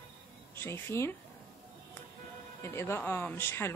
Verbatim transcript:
شايفين الاضاءة مش حلوة.